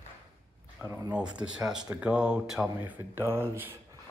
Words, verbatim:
I don't know if this has to go. Tell me if it does.